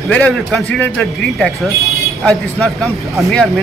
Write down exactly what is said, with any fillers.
Whereas we consider the green taxes, as this not comes, may or may